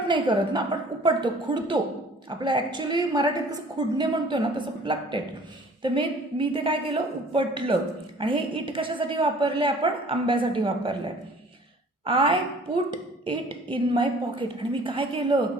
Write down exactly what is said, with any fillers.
नाही करत ना आपण, उपटतो, खुडतो. आपलं ॲक्च्युली मराठीत कसं खुडणे म्हणतो ना तसं प्लक्टेड. तर मी मी ते काय केलं, उपटलं. आणि हे इट कशासाठी वापरले आपण, आंब्यासाठी वापरलं आहे. I put it in my pocket. आणि मी काय केलं,